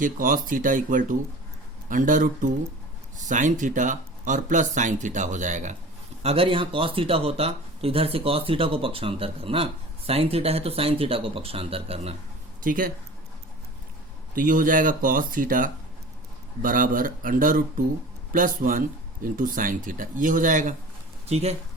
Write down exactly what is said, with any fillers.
कि cos theta equal to under root two sine theta और plus sine theta हो जाएगा। अगर यहाँ कॉस थीटा होता तो इधर से कॉस थीटा को पक्षांतर करना, साइन थीटा है तो साइन थीटा को पक्षांतर करना, ठीक है। तो ये हो जाएगा कॉस थीटा बराबर under root two plus one into sine theta, ये हो जाएगा, ठीक है।